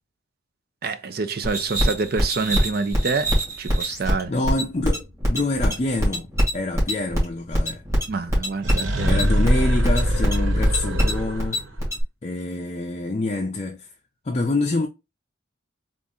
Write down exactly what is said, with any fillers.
Eh, se ci sono, ci sono state persone prima di te, ci può stare. No, bro, bro, era pieno, era pieno quel locale. Ma guarda, Era che- domenica, facevano un prezzo buono e niente. Vabbè, quando siamo